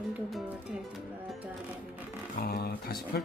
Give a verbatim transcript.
인도 타이틀라 아 다시 펼